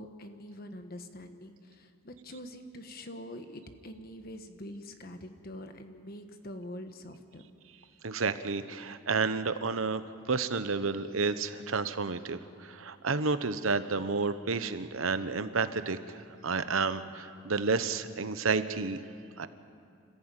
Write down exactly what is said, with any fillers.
uneven understanding, but choosing to show it anyways builds character and makes the world softer. Exactly. And on a personal level, it's transformative. I've noticed that the more patient and empathetic I am, the less anxiety